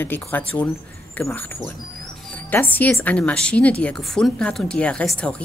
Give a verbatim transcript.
Dekoration gemacht wurden. Das hier ist eine Maschine, die er gefunden hat und die er restauriert